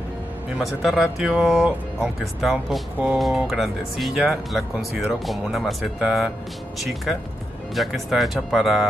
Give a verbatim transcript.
Mi maceta ratio, aunque está un poco grandecilla, la considero como una maceta chica, ya que está hecha para